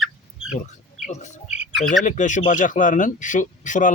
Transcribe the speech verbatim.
Dur. Dur. Özellikle şu bacaklarının şu şuralar